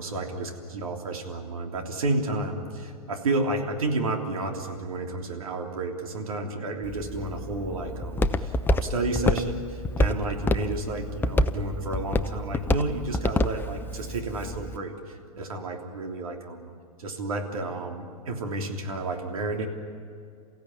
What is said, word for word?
so I can just keep all fresh in my mind. But at the same time, I feel like, I think you might be onto something when it comes to an hour break, because sometimes you're just doing a whole like um, study session, and like you may just like, you know, doing it for a long time, like, you know, you just gotta let it, like, just take a nice little break. It's not like really like, um, just let the um, information kind of like marinate